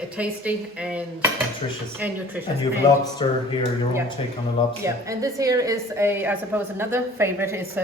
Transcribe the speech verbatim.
tasty and nutritious. And nutritious. And you have and lobster here, your own yeah. take on a lobster. Yeah, and this here is a, I suppose, another favourite is a